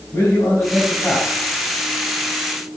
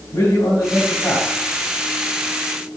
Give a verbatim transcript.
Will you undertake the task?